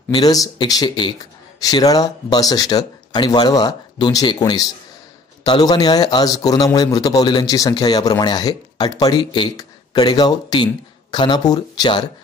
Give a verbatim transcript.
मिरज एकशे एक, शिराळा बासष्ट आणि वाळवा दोनशे एकोणीस. तालुका निहाय आज कोरोनामुळे मृत पावलेल्यांची संख्या याप्रमाणे आहे. आटपाडी एक, कडेगाव तीन, खानापूर चार,